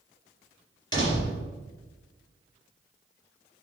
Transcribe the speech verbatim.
(no speech)